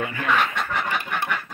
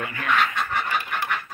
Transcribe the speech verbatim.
in here.